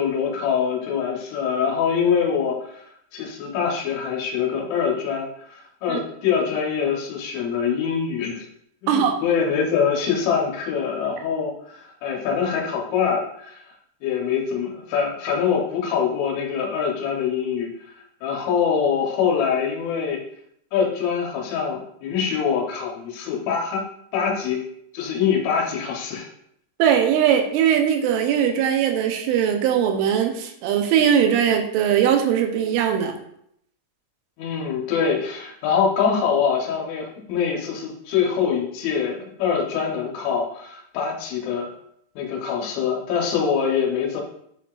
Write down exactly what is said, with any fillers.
裸考就完事了。然后因为我其实大学还学了个二专，二第二专业是选的英语，我也没怎么去上课，然后哎反正还考挂了，也没怎么反反正我补考过那个二专的英语，然后后来因为二专好像允许我考一次八八级，就是英语八级考试。对，因为因为那个英语专业的是跟我们呃非英语专业的要求是不一样的。嗯，对，然后刚好我好像那那一次是最后一届二专能考八级的那个考试了，但是我也没怎